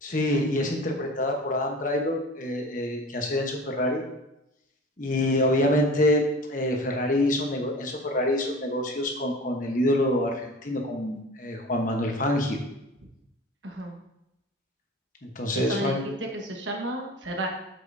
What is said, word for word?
Sí, y es interpretada por Adam Driver, eh, eh, que hace de Enzo Ferrari. Y obviamente eh, Ferrari hizo nego- Enzo Ferrari hizo negocios con, con el ídolo argentino, con eh, Juan Manuel Fangio. Entonces, Esta me Fangio, dijiste que se llama Ferrari.